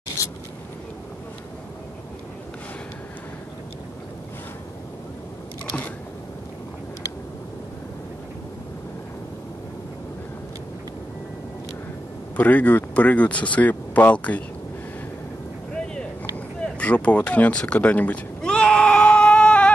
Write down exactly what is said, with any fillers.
Прыгают, прыгают со своей палкой. Жопа воткнется когда-нибудь.